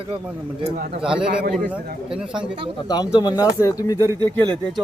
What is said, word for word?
म्हणजे झालेलं आहे बोलणं त्यांनी सांगितलं. आता आमचं म्हणणं असं आहे, तुम्ही जरी ते केलं त्याच्या